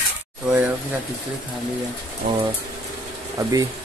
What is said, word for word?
तो यार खिचड़ी खा ली है और अभी